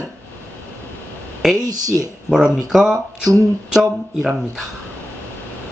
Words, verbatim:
A씨의 뭐랍니까? 중점이랍니다.